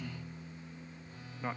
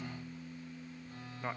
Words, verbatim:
Not